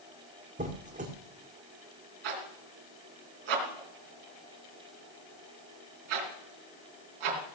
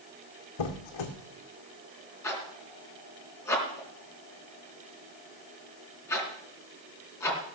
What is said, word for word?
(no speech)